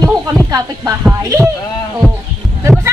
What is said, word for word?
Ho kami kapitbahay. Oo.